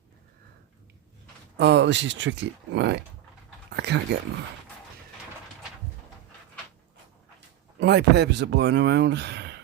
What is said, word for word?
Oh, this is tricky. Right. I can't get my... My papers are blowing around.